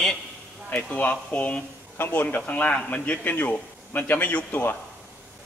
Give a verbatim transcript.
นี้ไอตัวโครงข้างบนกับข้างล่างมันยึดกันอยู่มันจะไม่ยุบตัว